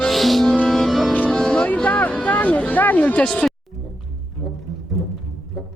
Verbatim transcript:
No i da, Daniel, Daniel też